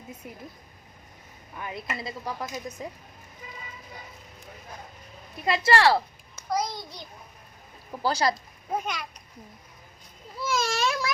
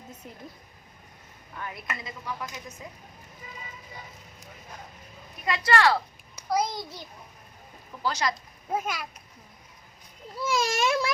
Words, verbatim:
দিছি এটি। আর এখানে দেখো পাপা খাইতেছে। কি খাচ্ছ? ওই ডিপ প্রসাদ প্রসাদ